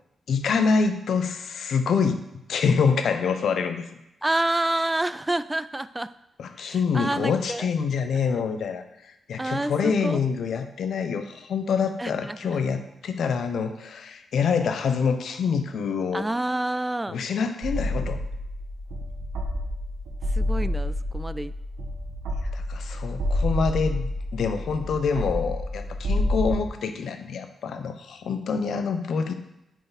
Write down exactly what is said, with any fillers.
行かないとすごい嫌悪感に襲われるんです。ああ。わ、筋ああ、肉落なんかちてんじゃねえのみたいな。いや、今日ああ、トレーニンそう。グやってないよ。本当だったら今日やってたら、あの、得られたはずの筋肉をあ失ってんだよと。いあ、すごいな、そこまでいや、だからそこまで、でも本当でも、やっぱ健康目的なんで、やっぱあの、本当にあの、ボディ